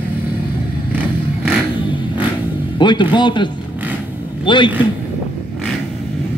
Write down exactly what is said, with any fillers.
Oito voltas. Oito.